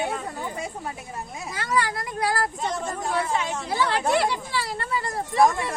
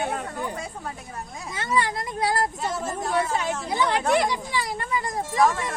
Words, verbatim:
பேச மாட்டேங்கிறாங்களே. நாங்க அண்ணனுக்கு வேலை வச்சு வேலை வச்சு ஆயிடுச்சு. எல்லாம் வட்டி கட்டினாங்க. என்ன மேடம்